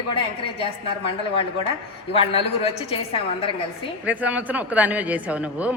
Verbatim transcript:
కూడా ఎంకరేజ్ చేస్తున్నారు మండలి వాళ్ళు కూడా. ఇవాళ నలుగురు వచ్చి చేసాము అందరం కలిసి. ప్రతి సంవత్సరం ఒక్కదానివే చేసావు నువ్వు.